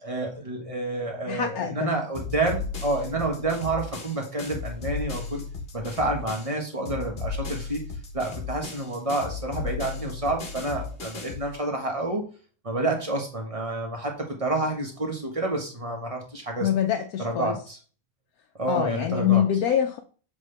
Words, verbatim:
آآ ال آآ آآ تحقق إن ده. أنا قدّام آه، إن أنا قدّام هاعرف أكون باتكلّم ألماني وأكون باتفاعل مع الناس وأقدر أبقى شاطر فيه، لأ كنت حاسس إن الموضوع الصراحة بعيد عني وصعب، فأنا لمّا لقيت إن أنا مش هاقدر أحققه ما بدأتش أصلًا، آآ حتى كنت هاروح أحجز كورس وكده بس ما ما رُحتش ما حجزت، بدأتش تراجعت. خالص. آه، آه، يعني يعني من تراجعت. البداية خ